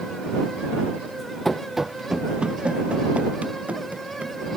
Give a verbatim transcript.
(no speech)